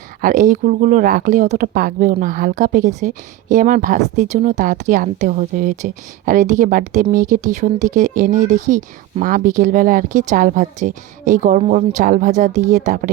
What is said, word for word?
আর এই কুলগুলো রাখলে অতটা পাকবেও না, হালকা পেকেছে। এই আমার ভাস্তির জন্য তাড়াতাড়ি আনতে হয়েছে। আর এদিকে বাড়িতে মেয়েকে টিউশন থেকে এনে দেখি মা বিকেলবেলা আর কি চাল ভাজছে। এই গরম গরম চাল ভাজা দিয়ে তারপরে